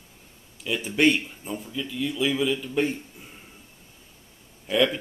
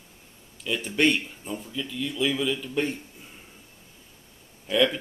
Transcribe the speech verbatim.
at the beep. Don't forget to leave it at the beep. Happy